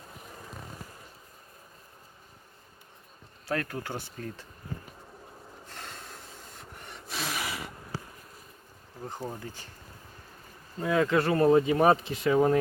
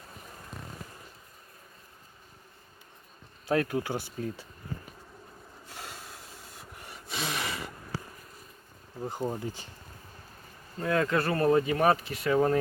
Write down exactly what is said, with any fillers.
Та й тут розпліт. Виходить. Ну я кажу, молоді матки, ще вони